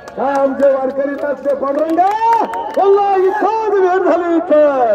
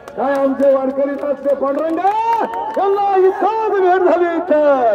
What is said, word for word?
आमचे वारकरी नाचते पांडुरंगा यांना इथं भेट झाली इथं